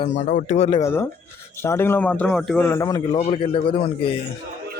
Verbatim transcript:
అనమాట. ఒట్టి గొర్రెలే కాదు, స్టార్టింగ్లో మాత్రమే ఒట్టి గొర్రెలు ఉంటాయి. మనకి లోపలికి వెళ్ళే కొద్దీ మనకి